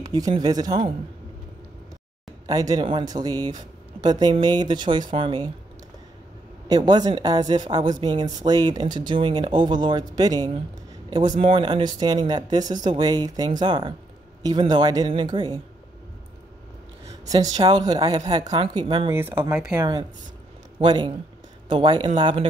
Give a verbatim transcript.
you can visit home. I didn't want to leave, but they made the choice for me. It wasn't as if I was being enslaved into doing an overlord's bidding. It was more an understanding that this is the way things are, even though I didn't agree. Since childhood, I have had concrete memories of my parents' wedding, the white and lavender